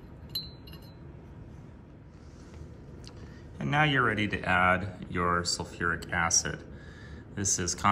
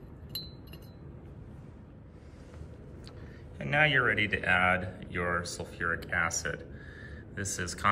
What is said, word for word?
And now you're ready to add your sulfuric acid. This is